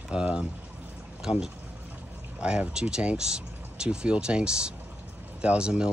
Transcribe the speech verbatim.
Um, comes, I have two tanks, two fuel tanks, thousand mil